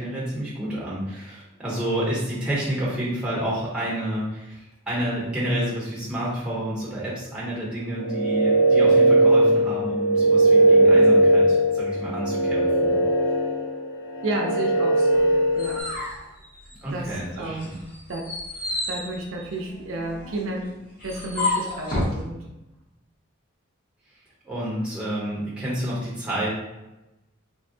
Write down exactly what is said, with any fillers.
mir ziemlich gut an. Also, ist die Technik auf jeden Fall auch eine eine generell so was wie Smartphones oder Apps einer der Dinge, die dir auf jeden Fall geholfen haben, um so was wie gegen Einsamkeit, sage ich mal, anzukämpfen? Ja, sehe ich auch so, ja. Okay, Dass, sehr ähm, schön. da dadurch natürlich, äh, viel mehr bessere Möglichkeiten sind. Und, ähm, kennst du noch die Zeit